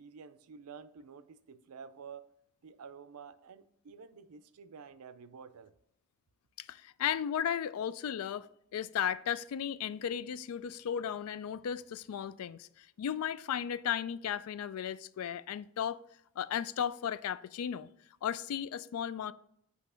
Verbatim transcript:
experience, you learn to notice the flavor, the aroma, and even the history behind every bottle. And what I also love is that Tuscany encourages you to slow down and notice the small things. You might find a tiny cafe in a village square and top uh, and stop for a cappuccino, or see a small market